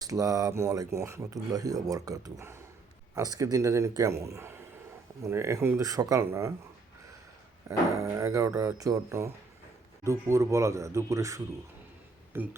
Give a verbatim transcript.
আসসালামু আলাইকুম রহমতুল্লাহি ওয়া বারাকাতুহু। আজকের দিনটা জানি কেমন, মানে এখন কিন্তু সকাল না, এগারোটা চুয়ান্ন, দুপুর বলা যায়, দুপুরের শুরু, কিন্তু